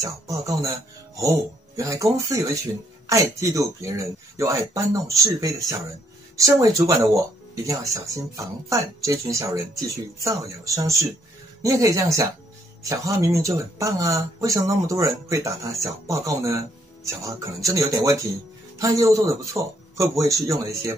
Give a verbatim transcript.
缴报告呢？哦，原来公司有一群爱嫉妒别人又爱搬弄是非的小人。身为主管的我，一定要小心防范这群小人继续造谣生事。你也可以这样想，小花明明就很棒啊，为什么那么多人会打她小报告呢？小花可能真的有点问题，她业务做得不错，会不会是用了一些